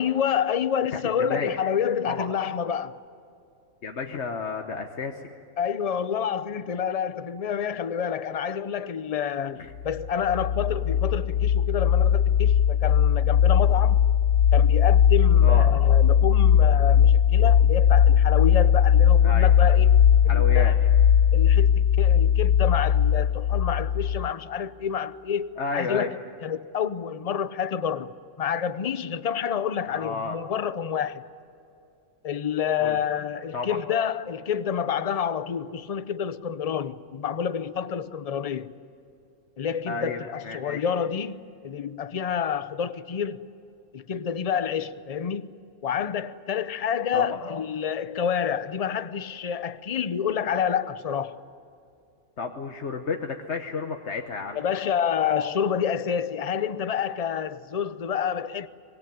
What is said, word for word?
ايوه ايوه لسه اقول لك بلاش الحلويات بتاعت اللحمه بقى. يا باشا، ده اساسي. ايوه والله العظيم انت، لا لا انت في المية مية. خلي بالك انا عايز اقول لك ال- بس انا انا في فتره في فتره الجيش وكده، لما انا دخلت الجيش كان جنبنا مطعم كان بيقدم اه. آه، لحوم آه، مشكله، اللي هي بتاعت الحلويات بقى، اللي هو بيقول لك ايوه، بقى ايه ال- حلويات. ال- حته الك- الكبده مع الطحال مع الفشه مع مش عارف ايه مع ايه. عايز ايوه اقول لك ايوه. كانت اول مره في حياتي اجرب، ما عجبنيش غير كام حاجه هقول لك عليهم من اه. بره. كم واحد ال- قول. طبعا. الكبده الكبده ما بعدها على طول، خصوصا الكبده الاسكندراني المعموله بالخلطه الاسكندرانيه، اللي هي الكبده بتبقى ايوه ماشي. الصغيره دي اللي بيبقى فيها خضار كتير. الكبده دي بقى العشق، فاهمني. وعندك ثالث حاجه طبعا. ال- الكوارع دي، ما حدش اكيل بيقول لك عليها لا بصراحه. طب وشربتها، ده كفايه الشوربه بتاعتها يا يا عم. باشا الشوربه دي اساسي. هل انت بقى كزوز بقى بتحب